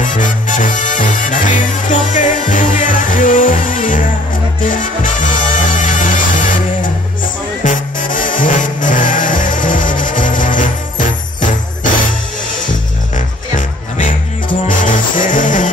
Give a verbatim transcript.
Lamento que tuviera que olvidarte, si supieras, lamento no ser